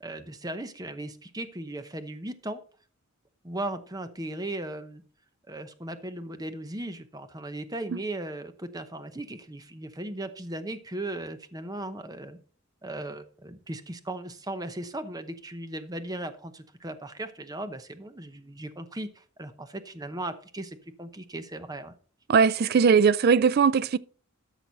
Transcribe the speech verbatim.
heu, de service qui m'avait expliqué qu'il lui a fallu huit ans pour pouvoir un peu intégrer, hem, heu, ce qu'on appelle le modèle OSI. Je vais pas rentrer dans les détails, mais heu, côté informatique et qu'il lui f il lui a fallu bien plus d'années que, heu, finalement, heu heu, puisqu'il se semble semble assez simple. Dès que tu l vas lire et apprendre ce truc-là par cœur, tu vas dire: «Ah bah, c'est bon, j'ai j'ai compris». Alors qu'en fait, finalement, appliquer, c'est plus compliqué, c'est vrai, ouais. Ouais, c'est ce que j'allais dire. C'est vrai que des fois, on t'explique